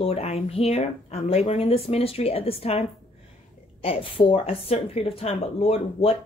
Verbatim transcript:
Lord, I am here. I'm laboring in this ministry at this time for a certain period of time. But Lord, what